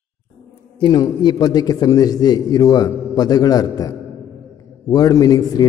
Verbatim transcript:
ಇನ್ನು ಈ ಪದ್ಯಕ್ಕೆ ಸಂಬಂಧಿಸಿದ ಇರುವ ಪದಗಳ ಅರ್ಥ. Word meanings read